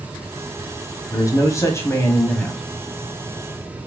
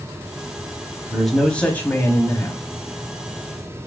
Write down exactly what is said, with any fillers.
There is no such man in the house.